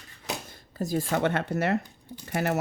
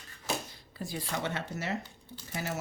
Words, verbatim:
because you saw what happened there. Kind of